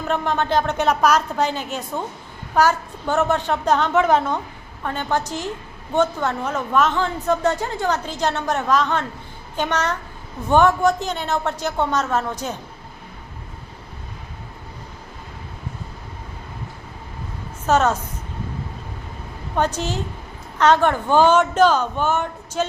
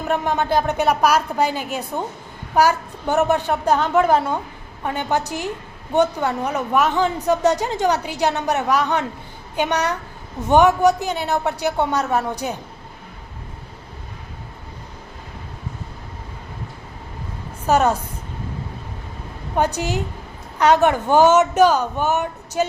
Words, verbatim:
રમવા માટે આપણે પહેલાં પાર્થભાઈને કહેશું. પાર્થ બરોબર શબ્દ સાંભળવાનો અને પછી ગોતવાનું. હલો, વાહન શબ્દ છે ને, જો આ ત્રીજા નંબરે વાહન, એમાં વ ગોતી અને એના ઉપર ચેકો મારવાનો છે. સરસ. પછી આગળ વડ, વડ છેલ્લે